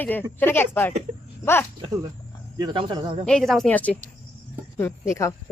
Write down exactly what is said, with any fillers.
এই যে সেটা কি এক্সপার্ট বাহ এই যে চামচ নিয়ে আসছি হুম দেখাও